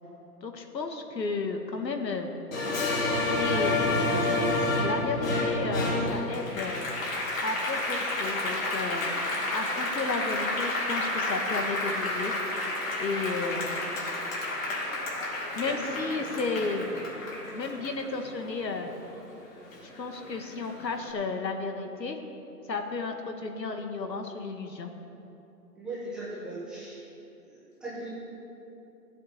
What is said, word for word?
Donc je pense que quand même, heu, les l'arrière-pensée, heu, ça aide, heu, à progresser. Donc, heu, affronter la vérité, je pense que ça permet d'évoluer et heu, même si c'est même bien intentionné, heu, je pense que si on cache, heu, la vérité, ça peut entretenir l'ignorance ou l'illusion. Ouais, exact, heu, admi